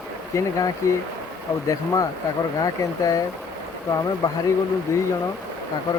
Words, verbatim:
केन गाँ किए आ देखमा ताकर गाँ केनता है। तो आम बाहरी गलु दुई जन ताकर